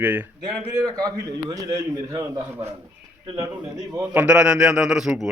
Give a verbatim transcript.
ਦਿਨ ਵੀਰੇ ਦਾ ਕਾਫੀ ਲੈ ਜੂ ਹਜੇ ਲੈ ਜੂ ਮੇਰੇ ਹਿਸਾਬ ਨਾਲ ਦਸ ਬਾਰਾਂ ਢਿੱਲਾ ਢੋਲਿਆਂ ਦੀ ਬਹੁਤ ਪੰਦਰਾਂ ਦਿਨ ਦੇ ਅੰਦਰ ਅੰਦਰ ਸੂਪ